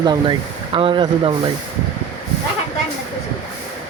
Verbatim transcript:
দাম নাই, আমার কাছে দাম নাই।